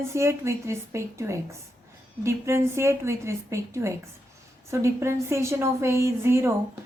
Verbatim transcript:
Differentiate with respect to x. Differentiate with respect to x. So differentiation of a is zero.